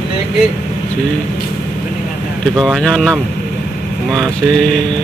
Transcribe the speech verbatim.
Di, di bawahnya enam masih